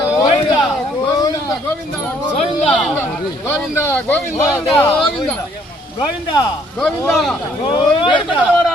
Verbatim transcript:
Govinda Govinda Govinda Govinda Govinda Govinda Govinda Govinda